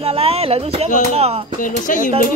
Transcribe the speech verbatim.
Là lấy lại tôi xếp một đó. Rồi nó sẽ nhiều